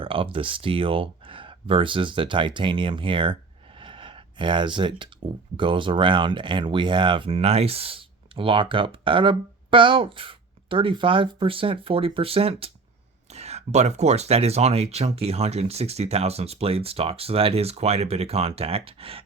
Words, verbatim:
of the steel versus the titanium here as it goes around, and we have nice lockup at about thirty-five percent, forty percent. But of course, that is on a chunky one hundred sixty thousandths blade stock, so that is quite a bit of contact.